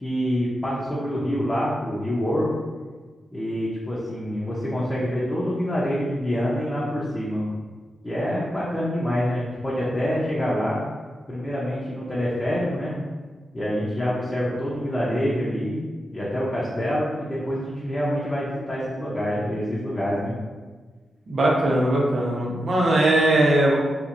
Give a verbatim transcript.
que passa sobre o rio lá, o Rio Ouro. E, tipo assim, você consegue ver todo o vilarejo de Vianden lá por cima, mano. E é bacana demais, né? A gente pode até chegar lá, primeiramente no teleférico, né? E a gente já observa todo o vilarejo ali, e até o castelo, e depois a gente realmente vai visitar esses lugares, esses lugares, né? Bacana, bacana. Mano, é.